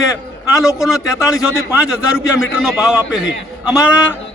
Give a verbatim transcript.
આ લોકોનો તેતાલીસો થી પાંચ હજાર રૂપિયા મીટરનો ભાવ આપે છે. અમારા